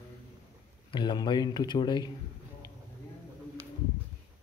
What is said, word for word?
लंबाई इंटू चौड़ाई